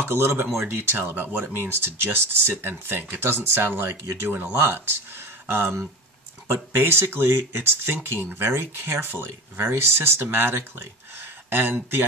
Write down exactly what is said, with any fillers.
talk a little bit more detail about what it means to just sit and think. It doesn't sound like you're doing a lot, um, but basically it's thinking very carefully, very systematically. And the